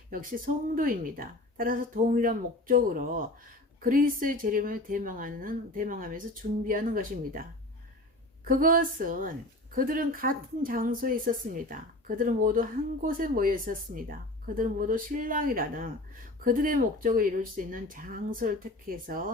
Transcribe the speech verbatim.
역시 성도입니다. 따라서 동일한 목적으로 그리스도의 재림을 대망하는, 대망하면서 준비하는 것입니다. 그것은 그들은 같은 장소에 있었습니다. 그들은 모두 한 곳에 모여 있었습니다. 그들은 모두 신랑이라는 그들의 목적을 이룰 수 있는 장소를 택해서